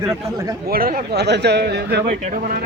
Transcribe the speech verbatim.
border का